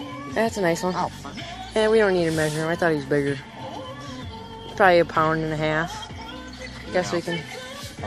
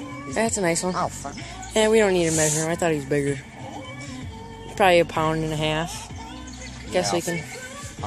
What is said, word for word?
That's a nice one. Oh, fuck. Yeah, we don't need to measure him. I thought he was bigger. Probably a pound and a half. Guess yeah. we can...